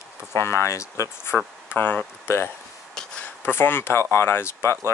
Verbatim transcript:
perform, for, perform Perform Pal Audis Butler.